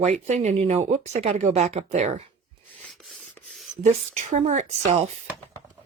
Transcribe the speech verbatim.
white thing and you know, oops, I got to go back up there. This trimmer itself